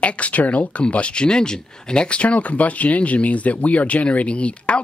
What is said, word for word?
external combustion engine. An external combustion engine means that we are generating heat out